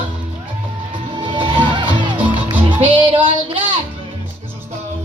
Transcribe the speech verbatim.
Pero al gran